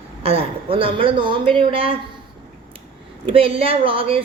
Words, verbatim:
അതാണ്. അപ്പോൾ നമ്മൾ നോമ്പിനിവിടെ ഇപ്പോൾ എല്ലാ വ്ളോഗേഴ്സും